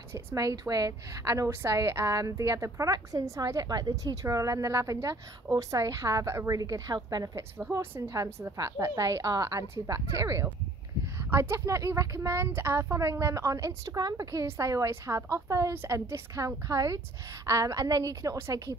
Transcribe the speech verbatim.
it's made with, and also um, the other products inside it, like the tea tree oil and the lavender, also have a really good health benefits for the horse in terms of the fact that they are antibacterial. I definitely recommend uh, following them on Instagram because they always have offers and discount codes, um, and then you can also keep